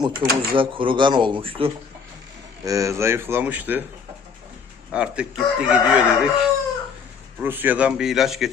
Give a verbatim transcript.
Mutumuzda kurugan olmuştu. Ee, zayıflamıştı. Artık gitti gidiyor dedik. Rusya'dan bir ilaç getirdik.